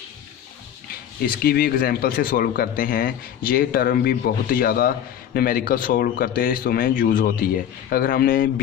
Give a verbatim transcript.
इसकी भी एग्जांपल से सॉल्व करते हैं। ये टर्म भी बहुत ज़्यादा न्यूमेरिकल सॉल्व करते समय यूज़ होती है। अगर हमने